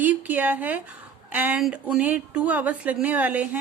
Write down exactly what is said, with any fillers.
Leave किया है and उन्हें टू आवर्स लगने वाले हैं।